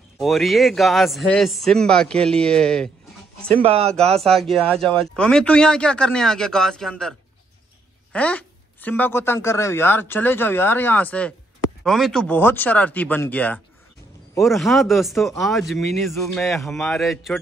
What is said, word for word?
और ये घास है सिम्बा के लिए। सिम्बा घास आ गया, आ जाओ। टॉमी तू यहाँ क्या करने आ गया घास के अंदर हैं? सिम्बा को तंग कर रहे हो यार, चले जाओ यार यहाँ से। टॉमी तू बहुत शरारती बन गया। और हाँ दोस्तों, आज मिनी ज़ू में हमारे छोटे